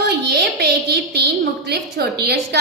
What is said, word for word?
तो ये पे की तीन मुख्तलिफ छोटी